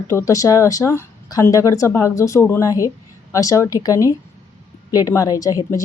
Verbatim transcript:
तो तशा अशा खांद्याकडचा भाग जो सोडून आहे अशा ठिकाणी प्लेट मारायच्या आहेत. म्हणजे